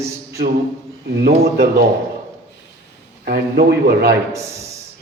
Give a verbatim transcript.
is to know the law and know your rights.